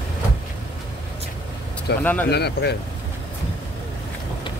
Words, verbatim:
Mana na? Mana na? Pakai.